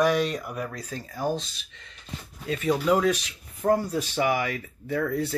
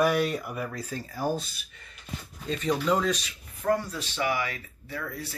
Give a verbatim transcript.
of everything else. If you'll notice from the side, there is